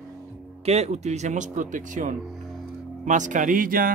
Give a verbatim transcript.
que utilicemos protección, mascarilla,